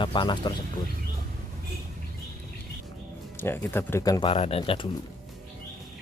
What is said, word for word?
panas tersebut. Ya, kita berikan paranetia dulu.